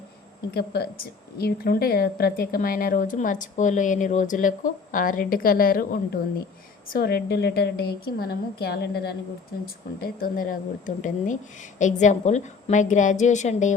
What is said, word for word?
ఇంకా ఇట్లుంటే ప్రత్యేకమైన రోజు మర్చిపోలేని రోజులకు ఆ రెడ్ కలర్ ఉంటుంది. సో రెడ్ లెటర్ డేకి మనము క్యాలెండర్ అని గుర్తుంచుకుంటే తొందరగా గుర్తుంటుంది. Example, my graduation day